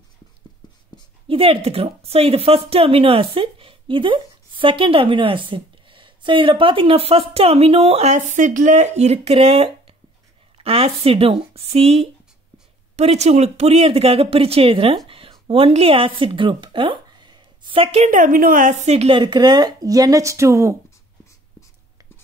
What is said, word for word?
இதை எடுத்துக்கிறோம். ஸோ இது ஃபர்ஸ்ட் அமினோ ஆசிட், இது செகண்ட் அமினோ ஆசிட். ஸோ இதில் பார்த்தீங்கன்னா ஃபர்ஸ்ட் அமினோ ஆசிட்ல இருக்கிற ஆசிடும் சி பிரித்து உங்களுக்கு புரியறதுக்காக பிரித்து எழுதுகிறேன். Only acid group. Second amino ஆசிட்ல இருக்கிற என் ஹெச் டூவும்